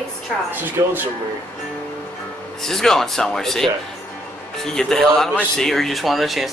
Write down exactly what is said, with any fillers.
Nice try. This is going somewhere. This is going somewhere, see? Okay. Can you get the hell out of my seat, or you just wanted a chance